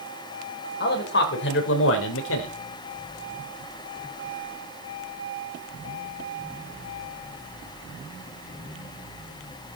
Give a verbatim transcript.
I'll have a talk with Hendrik Lemoyne and McKinnon.